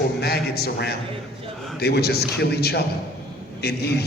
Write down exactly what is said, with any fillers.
or maggots around. They would just kill each other and eat